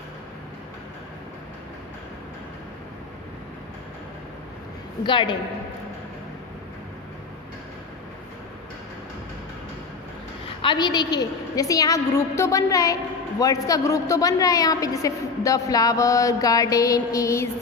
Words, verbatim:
Garden. अब ये देखिए, जैसे यहाँ ग्रुप तो बन रहा है, वर्ड्स का ग्रुप तो बन रहा है यहाँ पे, जैसे द फ्लावर, गार्डन, इज,